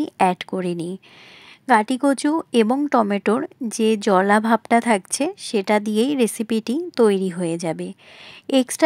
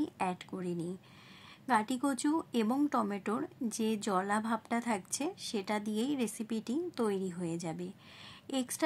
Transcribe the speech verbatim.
Add করে নিই। গাটি কচু এবং টমেটোর যে জলা ভাবটা থাকছে সেটা দিয়েই রেসিপিটি তৈরি হয়ে যাবে। এক্সট্রা